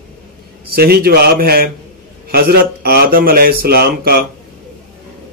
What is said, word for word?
सही जवाब है हजरत आदम अलैहिस्सलाम का।